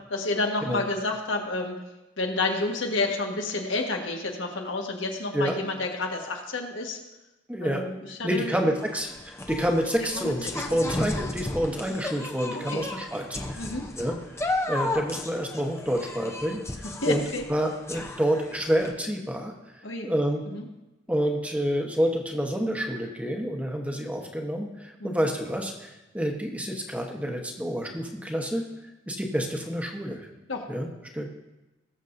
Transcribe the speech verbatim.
Dass ihr dann noch mal Genau. gesagt habt, ähm, wenn deine Jungs sind ja jetzt schon 'n bisschen älter, gehe ich jetzt mal von aus, und jetzt noch mal Ja. jemand, der grad erst achtzehn ist, Ja. ähm, ist ja Ne, die 'ne kam mit sechs die kam mit Die sechs zu kam mit uns. Die ist bei sechs. uns einge die ist bei uns eingeschult worden. Die kam aus der Schweiz, Mhm. ja? Äh, da mussten wir erst mal Hochdeutsch beibringen und war, äh, dort schwer erziehbar, Ui. ähm, Mhm. und, äh, sollte zu 'ner Sonderschule gehen, und dann haben wir sie aufgenommen. Und weißt du was? Äh, die ist jetzt grad in der letzten Oberstufenklasse, ist die Beste von der Schule, Ja. ja, stimmt.